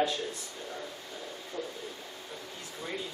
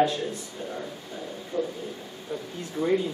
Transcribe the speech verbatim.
that are uh, appropriate. But these gradients